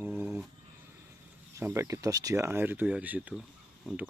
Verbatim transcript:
Oh, sampai kita sedia air itu ya di situ untuk